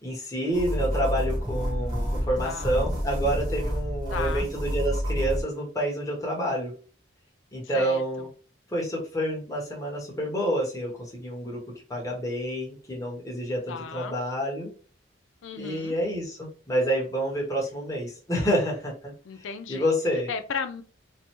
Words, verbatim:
ensino, eu trabalho com com formação. Tá. Agora teve um um Tá. evento do dia das crianças no país onde eu trabalho. Certo. Então, foi su foi uma semana super boa, assim, eu consegui um grupo que paga bem, que não exigia tanto Tá. trabalho, e Uhum. é isso. Mas aí vamos ver próximo mês. E Entendi. você? É, pra m